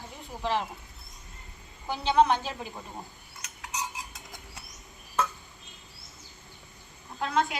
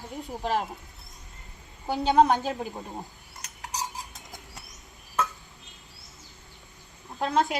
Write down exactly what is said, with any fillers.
அதுக்கு சூப்பராக இருக்கும். கொஞ்சமாக மஞ்சள் பொடி போட்டுக்குவோம். அப்புறமா சே